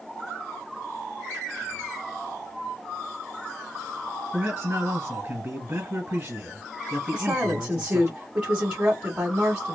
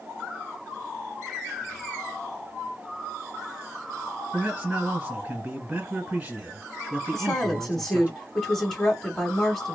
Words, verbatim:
Perhaps now also can be better appreciated that the silence ensued, which was interrupted by Marston